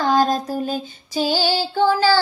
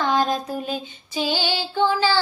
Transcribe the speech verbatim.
హారతులే చేకొన